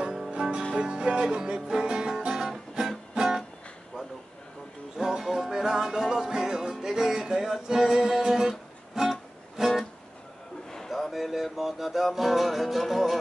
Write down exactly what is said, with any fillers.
te ciego que fui. Cuando con tus ojos mirando los míos te dije así: dame limosna de amor, de tu amor.